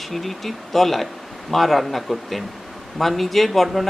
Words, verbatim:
সিঁড়িটির তলায় মা রান্না করতেন। মা নিজেই বর্ণনা